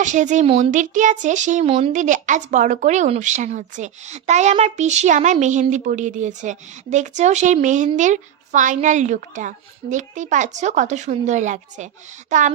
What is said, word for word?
সে যে মন্দিরটি আছে সেই মন্দিরে আজ বড় করে অনুষ্ঠান হচ্ছে, তাই আমার পিসি আমায় মেহেন্দি পরিয়ে দিয়েছে। দেখছো সেই মেহেন্দির ফাইনাল লুকটা, দেখতেই পাচ্ছ কত সুন্দর লাগছে। তো আমি